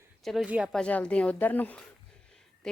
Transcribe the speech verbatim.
ਚਲੋ ਜੀ ਆਪਾਂ ਚੱਲਦੇ ਹਾਂ ਉਧਰ ਨੂੰ।